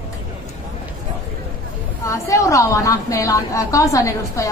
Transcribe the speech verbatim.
Seuraavana meillä on kansanedustaja